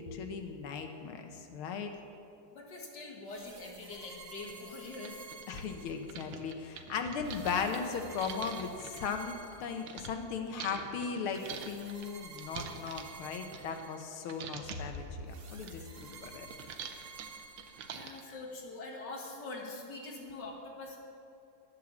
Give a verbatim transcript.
Literally nightmares, right? But we're still watching every day like brave warriors. Yeah, exactly. And then balance the trauma with something something happy like being not not right. That was so nostalgia. What do you just think about it? Yeah, so true. And Oswald, the sweetest blue octopus.